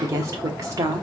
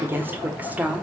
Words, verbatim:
Just quick start.